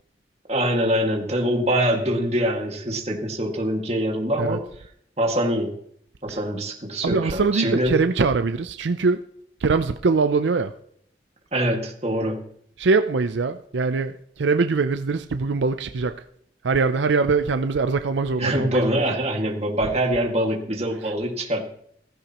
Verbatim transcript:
Aynen aynen. Tabii o bayağı döndü yani hız teknesi ortadan ikiye yarıldı Evet. ama Hasan iyi. Hasan'ın bir sıkıntısı Abi yok şu an. Hasan'ı değil de Şimdi Kerem'i çağırabiliriz. Çünkü Kerem zıpkınla avlanıyor ya. evet doğru. Şey yapmayız ya. Yani Kerem'e güveniriz. Deriz ki bugün balık çıkacak. Her yerde her yerde kendimize erzak almak zorunda kalmayız Balığı belki. aynen bak her yer balık. Bize o balığı çıkar.